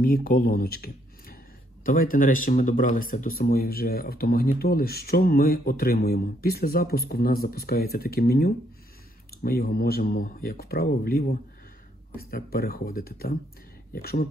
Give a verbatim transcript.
колоночки. Давайте нарешті ми добралися до самої вже автомагнітоли. Що ми отримуємо? Після запуску в нас запускається таке меню. Ми його можемо як вправо, вліво ось так переходити. Так? Якщо ми